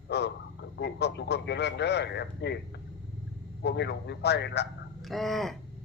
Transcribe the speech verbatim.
เออมีความสุขความเจริญเด้อแอบที่บ่มีหลงมีไฟละค่ะ